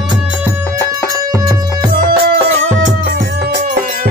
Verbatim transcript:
(no speech)